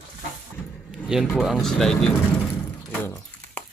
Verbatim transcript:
Yan po ang sliding. Yun, oh.